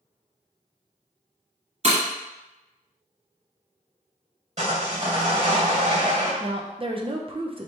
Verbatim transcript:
Now, there is no proof that